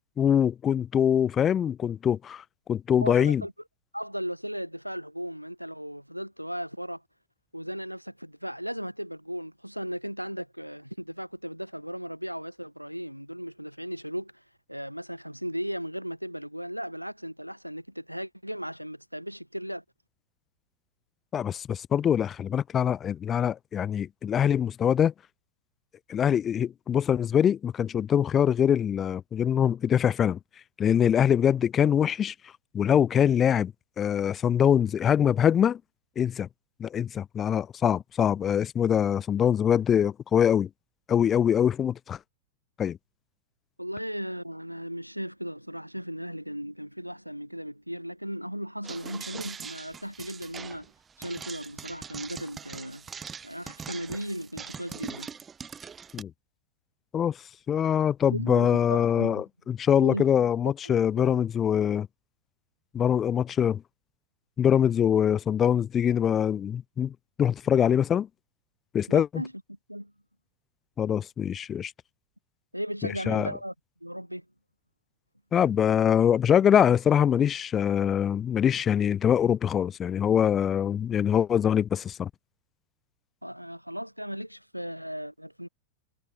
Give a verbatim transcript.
وكنتوا فاهم، كنتوا كنتوا ضايعين. افضل وسيله للدفاع الهجوم. انت لو فضلت واقف ورا وزنق نفسك في الدفاع لازم هتقبل جون، خصوصا انك انت عندك آه، في الدفاع كنت بتدافع برامي ربيعه وياسر ابراهيم، دول مش مدافعين يشيلوك آه، مثلا خمسين دقيقه من غير ما تقبل اجوان. لا بالعكس، انت الاحسن انك انت تهاجم عشان ما تستقبلش كتير لعب. لا بس بس برضه لا، خلي بالك، لا لا لا لا، يعني الاهلي المستوى ده، الاهلي بص، أنا بالنسبه لي ما كانش قدامه خيار غير ال- غير انهم يدافع فعلا، لان الاهلي بجد كان وحش. ولو كان لاعب آه سان داونز هجمه بهجمه، انسى. لا انسى، لا لا، صعب صعب. آه اسمه إيه ده، سان داونز بجد قويه قوي قوي قوي قوي فوق ما تتخيل. والله آه، انا مش شايف كده بصراحه، شايف ان الاهلي كان كان في ايده احسن من كده بكتير، لكن اهو اللي حصل. مم. خلاص. آه طب آه ان شاء الله كده ماتش بيراميدز و بيراميدز- ماتش بيراميدز وصن داونز، تيجي نبقى نروح نتفرج عليه مثلا في استاد. خلاص ماشي قشطة. ايه بتشجع ماشي. مين بقى في الاوروبي؟ لا ب- بشجع، لا الصراحة ماليش آه، ماليش يعني انتماء أوروبي خالص، يعني هو يعني هو الزمالك بس الصراحة. آه، خلاص كده مالكش في